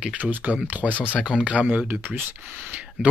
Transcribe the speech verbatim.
quelque chose comme trois cent cinquante grammes de plus. Donc